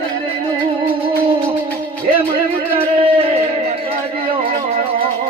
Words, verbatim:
એ મન કરે